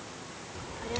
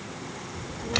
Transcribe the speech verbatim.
ada